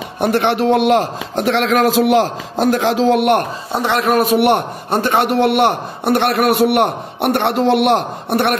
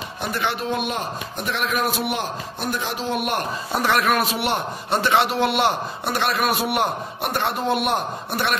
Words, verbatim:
أنطق عدو الله، أنطق علينا رسول الله، أنطق عدو الله، أنطق علينا رسول الله، أنطق عدو الله، أنطق علينا رسول الله، أنطق عدو الله، أنطق علينا